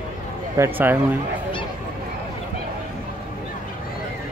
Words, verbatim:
Pets आए हुए हैं।